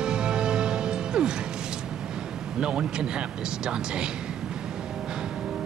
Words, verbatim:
No one can have this, Dante.